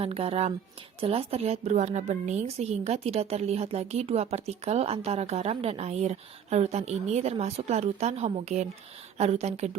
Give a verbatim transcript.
dengan garam. Jelas terlihat berwarna bening sehingga tidak terlihat lagi dua partikel antara garam dan air. Larutan ini termasuk larutan homogen. Larutan kedua